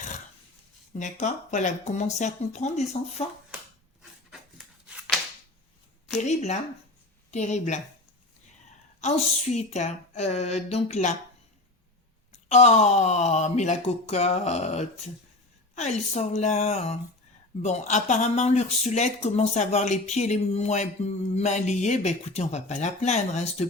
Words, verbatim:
D'accord? Voilà, vous commencez à comprendre, les enfants? Terrible, hein? Terrible. Ensuite, euh, donc là. Oh, mais la cocotte. Ah, elle sort là. Bon, apparemment, l'Ursulette commence à avoir les pieds et les mains liés. Ben, écoutez, on va pas la plaindre, hein, cette